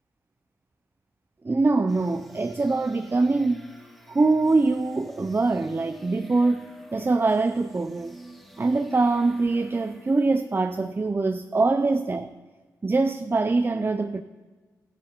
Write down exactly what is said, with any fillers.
No, no, it's about becoming who you were like before the survival took over. And the calm, creative, curious parts of you was always there, just buried under the